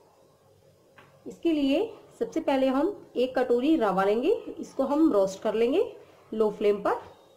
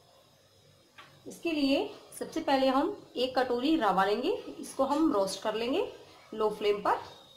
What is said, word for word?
इसके लिए सबसे पहले हम एक कटोरी रवा लेंगे, इसको हम रोस्ट कर लेंगे लो फ्लेम पर।